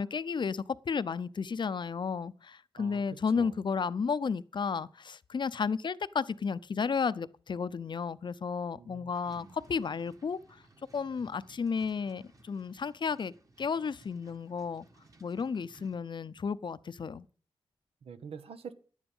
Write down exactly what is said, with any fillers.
깨기 위해서 커피를 많이 드시잖아요. 아 근데 저는 그쵸. 그거를 안 먹으니까 그냥 잠이 깰 때까지 그냥 기다려야 되 되거든요. 그래서 음. 뭔가 커피 말고 쪼끔 아침에 좀 상쾌하게 깨워 줄 수 있는 거 뭐 이런 게 있으면은 좋을 것 같아서요. 네 근데 사실